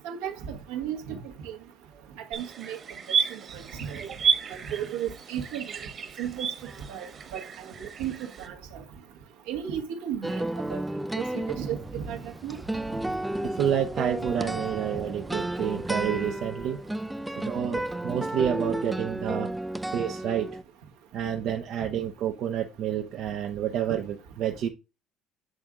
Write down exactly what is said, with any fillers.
Sometimes the funniest cooking attempts make the best moments. Like my go-to is usually simplest to try, but I am looking to branch out. Any easy to make or easy dishes you had recommend? So like Thai food, I made a very good green curry recently. You know, mostly about getting the pace right, and then adding coconut milk and whatever ve- veggie.